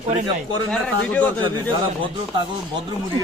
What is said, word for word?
করেন নাই, যারা ভদ্র তাগো ভদ্র মুড়ি